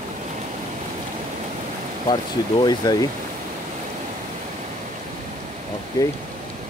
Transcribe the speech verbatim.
parte dois aí. Ok?